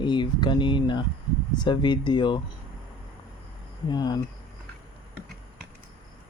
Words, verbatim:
Eve kanina sa video. Yan.